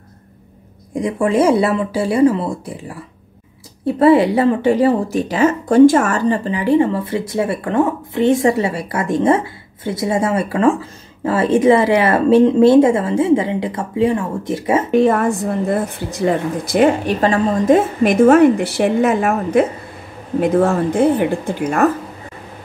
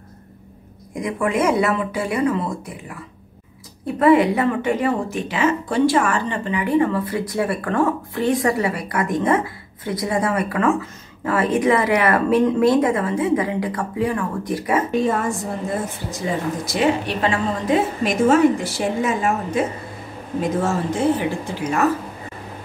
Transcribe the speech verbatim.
இதே போலயே எல்லா முட்டையிலையும் நம்ம ஊற்றிடலாம். இப்போ எல்லா முட்டையிலையும் ஊற்றிட்டேன். கொஞ்சம் ஆறுன பின்னாடி நம்ம ஃப்ரிட்ஜில் வைக்கணும். ஃப்ரீசரில் வைக்காதீங்க, ஃப்ரிட்ஜில் தான் வைக்கணும். இதில் மீன் மீந்ததை வந்து இந்த ரெண்டு கப்லேயும் நான் ஊற்றிருக்கேன். த்ரீ ஹவர்ஸ் வந்து ஃப்ரிட்ஜில் இருந்துச்சு. இப்போ நம்ம வந்து மெதுவாக இந்த ஷெல்லெல்லாம் வந்து மெதுவாக வந்து எடுத்துடலாம்.